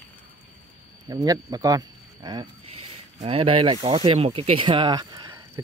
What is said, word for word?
nhất bà con. Đấy. Đấy, đây lại có thêm một cái cây, uh, cái